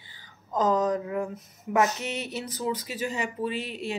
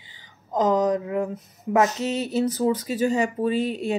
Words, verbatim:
और बाकी in suits की जो है पूरी